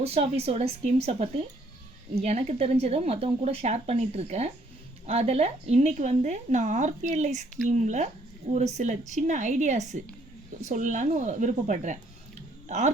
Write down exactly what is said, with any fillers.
Post ஆஃபீஸோட ஸ்கீம்ஸை பற்றி எனக்கு தெரிஞ்சதை மற்றவங்க கூட ஷேர் பண்ணிகிட்ருக்கேன். அதில் இன்றைக்கி வந்து நான் ஆர்பிஎல்ஐ ஸ்கீமில் ஒரு சில சின்ன ஐடியாஸு சொல்லலான்னு விருப்பப்படுறேன்.